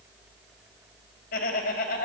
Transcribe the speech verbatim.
(no speech)